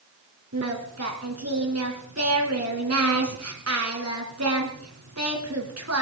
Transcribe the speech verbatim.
Milka and Tina, they're really nice. I love them. They poop twice.